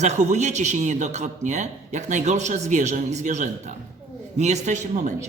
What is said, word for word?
Zachowujecie się niejednokrotnie jak najgorsze zwierzę i zwierzęta. Nie jesteście w momencie.